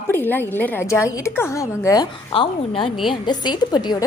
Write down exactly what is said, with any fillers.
அப்படிலாம் இல்லை ராஜா, இதுக்காக அவங்க அவங்கன்னா நீ அந்த சேதுபதியோட